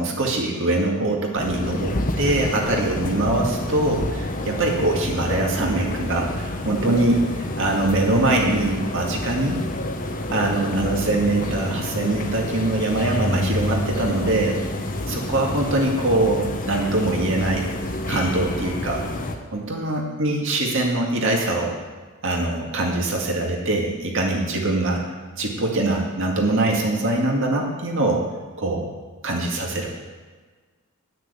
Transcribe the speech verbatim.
少し上の方とかに登って辺りを見回すと、やっぱりこうヒマラヤ山脈が本当にあの目の前に間近にあのななせんメーター、はっせんメーター級の山々が広がってたので、そこは本当にこう何とも言えない感動っていうか、本当に自然の偉大さをあの感じさせられて、いかに自分がちっぽけな何ともない存在なんだなっていうのをこう感じさせる。